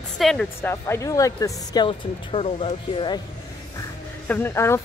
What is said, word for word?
Standard stuff. I do like this skeleton turtle though here. I have, I don't